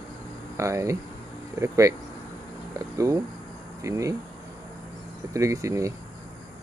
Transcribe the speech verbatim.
Ha, ini ada crack. Satu sini, satu lagi sini.